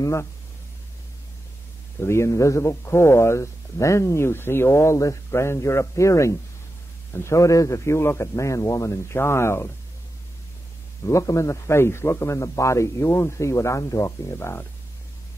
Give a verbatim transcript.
to the invisible cause, then you see all this grandeur appearing. And so it is if you look at man, woman, and child. Look them in the face, look them in the body, you won't see what I'm talking about.